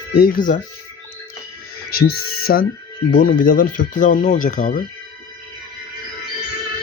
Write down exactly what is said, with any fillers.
İyi güzel. Şimdi sen bunu vidalarını söktüğün zaman ne olacak abi?